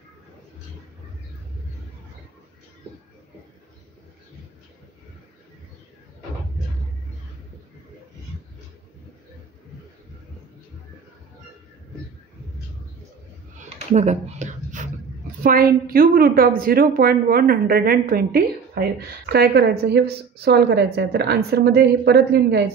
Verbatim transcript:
बघा, find cube route of zero point one hundred and twenty five. काय करायचं, हे सॉल्व करायचं आहे. तर आन्सरमध्ये हे परत लिहून घ्यायचं.